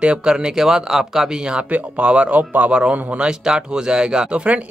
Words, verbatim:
Tap करने के बाद आपका भी यहाँ पे पावर ऑफ पावर ऑन होना स्टार्ट हो जाएगा। तो फ्रेंड